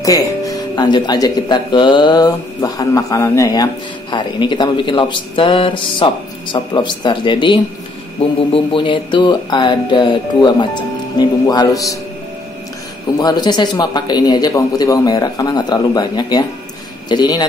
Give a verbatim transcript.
Oke, lanjut aja kita ke bahan makanannya ya. Hari ini kita mau bikin lobster sop, sop lobster. Jadi bumbu-bumbunya itu ada dua macam. Ini bumbu halus. Bumbu halusnya saya cuma pakai ini aja, bawang putih, bawang merah, karena nggak terlalu banyak ya. Jadi ini nanti